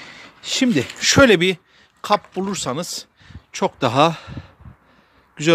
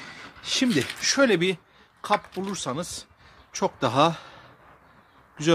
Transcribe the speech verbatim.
Şimdi şöyle bir kap bulursanız çok daha